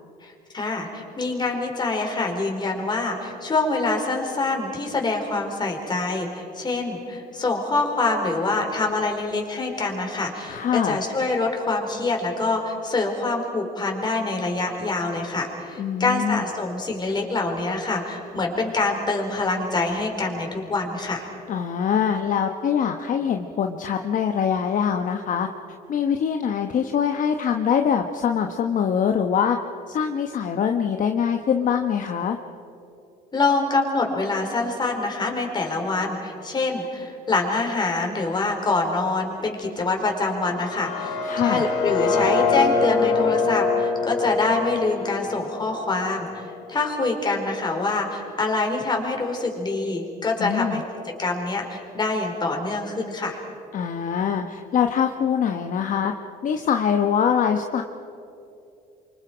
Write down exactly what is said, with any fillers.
ค่ะมีงานวิจัยอะค่ะยืนยันว่าช่วงเวลาสั้นๆที่แสดงความใส่ใจเช่นส่งข้อความหรือว่าทำอะไรเล็กๆให้กันนะคะก็ค่ะจะช่วยลดความเครียดแล้วก็เสริมความผูกพันได้ในระยะยาวเลยค่ะอืการสะสมมสิ่งเล็กๆเหล่านี้ค่ะเหมือนเป็นการเติมพลังใจให้กันในทุกวันค่ะ อาแล้วถ้าอยากให้เห็นผลชัดในระยะยาวนะคะมีวิธีไหนที่ช่วยให้ทำได้แบบสม่ำเสมอหรือว่าสร้างนิสัยเรื่องนี้ได้ง่ายขึ้นบ้างไหมคะลองกำหนดเวลาสั้นๆนะคะในแต่ละวัน เช่นหลังอาหารหรือว่าก่อนนอนเป็นกิจวัตรประจำวันนะคะถ้าค่ะหรือใช้แจ้งเตือนในโทรศัพท์ก็จะได้ไม่ลืมการส่งข้อความถ้าคุยกันนะคะว่าอะไรที่ทำให้รู้สึกดีก็จะอืม ทำให้กิจกรรมเนี้ยได้อย่างต่อเนื่องขึ้นค่ะ อาแล้วถ้าคู่ไหนนะคะนิสัยหรือว่าไลฟ์สไตล์